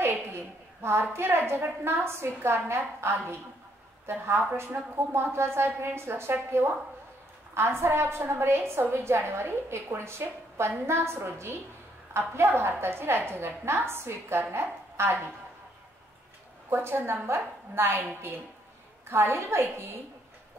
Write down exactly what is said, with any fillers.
येतील भारतीय राज्यघटना स्वीकारण्यात आली? तर हा प्रश्न खूप महत्त्वाचा आहे फ्रेंड्स, लक्षात ठेवा. आन्सर आहे ऑप्शन नंबर ए सव्वीस जानेवारी एकोणीसशे पन्नास रोजी आपल्या भारताची राज्यघटना स्वीकारण्यात आली. Question number nineteen. खालीलपैकी